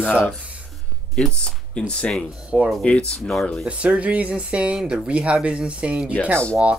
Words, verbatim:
have. It's insane. Horrible. It's gnarly. The surgery is insane. The rehab is insane. You yes. can't walk.